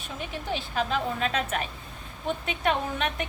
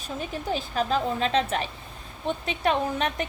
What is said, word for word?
সঙ্গে কিন্তু এই সাদা ওড়নাটা যায়। প্রত্যেকটা ওড়নাতে